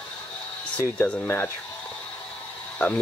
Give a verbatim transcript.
suit doesn't match